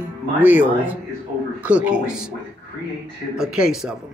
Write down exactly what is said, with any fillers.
wheels cookies, a case of them.